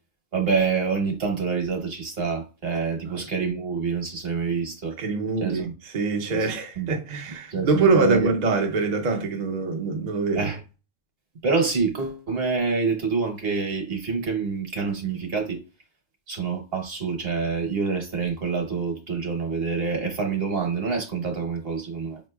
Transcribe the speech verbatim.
Vabbè, ogni tanto la risata ci sta, cioè, tipo Ah, Scary Movie, non so se l'hai mai visto. Scary Cioè, Movie, so- sì, c'è. cioè, Dopo lo sono vado a cose guardare, per è da tanto che non lo, non- non lo che... vedo. Eh, però sì, co- come hai detto tu, anche i i film che, che hanno significati sono assurdi, cioè io resterei incollato tutto il giorno a vedere e farmi domande, non è scontata come cosa secondo me.